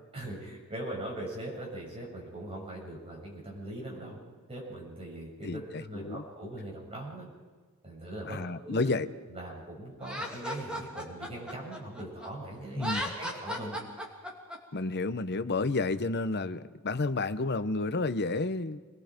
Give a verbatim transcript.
Ừ, nếu mà nói về sếp á, thì sếp mình cũng hổng phải được là cái người tâm lý lắm đâu. Sếp mình thì cái Thì tính đấy. hơi bảo thủ, hơi độc đoán á, thành thử là mình À, bởi cũng vậy làm cũng có một cái giới hạn nhất định, bị ngăn cấm, hổng được thỏa mãn cái này Ừm. thái độ mình. Mình hiểu, mình hiểu, bởi vậy cho nên là bản thân bạn cũng là một người rất là dễ